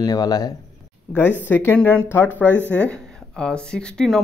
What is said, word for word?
मिलने वाला है। Guys second and third price है सिक्सटी नंबर